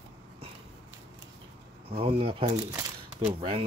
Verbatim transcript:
然后呢，拍个 random